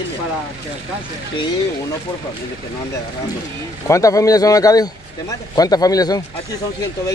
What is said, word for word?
Para que alcance. Sí, uno por familia, que no ande agarrando. ¿Cuántas familias son acá, dijo? ¿Cuántas familias son? Aquí son ciento veinte.